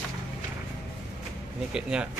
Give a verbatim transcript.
Ini kayaknya